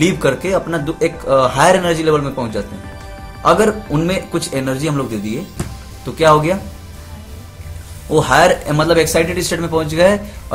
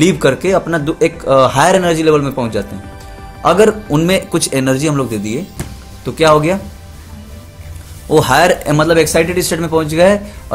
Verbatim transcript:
Leave करके अपना एक हायर एनर्जी लेवल में पहुंच जाते हैं। अगर उनमें कुछ एनर्जी हम लोग दे दिए तो क्या हो गया, वो हायर मतलब एक्साइटेड स्टेट में पहुंच गए